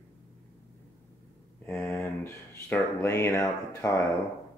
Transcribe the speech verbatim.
and start laying out the tile.